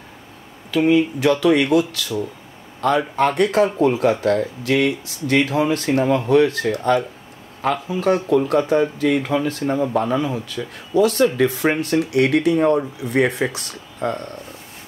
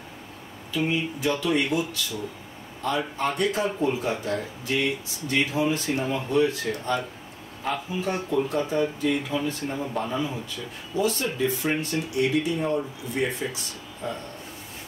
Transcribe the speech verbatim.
তুমি যত এগোচ্ছ, আর আগেকার কলকাতায় যে যেই ধরনের সিনেমা হয়েছে আর এখনকার কলকাতার যে ধরনের সিনেমা বানানো হচ্ছে, what's the difference in editing R VFX